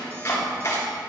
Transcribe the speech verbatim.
(no speech)